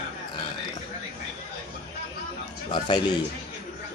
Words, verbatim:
หลอดไฟหลี